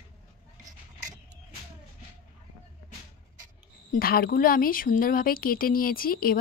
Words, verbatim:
ধারগুলো আমি সুন্দরভাবে কেটে নিয়েছি। এবার